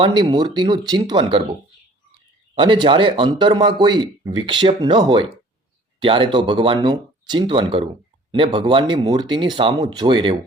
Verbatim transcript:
ભગવાનની મૂર્તિનું ચિંતન કરવું. અને જ્યારે અંતરમાં કોઈ વિક્ષેપ ન હોય ત્યારે તો ભગવાનનું ચિંતન કરવું ને ભગવાનની મૂર્તિની સામું જોઈ રહેવું.